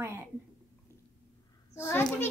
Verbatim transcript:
So, so